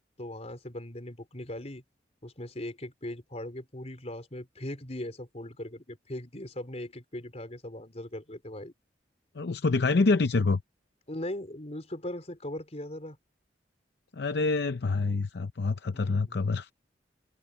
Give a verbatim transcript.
तो वहां से बंदे ने बुक निकाली, उसमें से एक एक पेज फाड़ के पूरी क्लास में फेंक दिए, ऐसा फोल्ड कर करके फेंक दिए, सबने एक एक पेज उठा के सब आंसर कर रहे थे भाई। और उसको दिखाई नहीं दिया टीचर को? नहीं, न्यूज़पेपर से कवर किया था ना। अरे भाई साहब, बहुत खतरनाक खबर।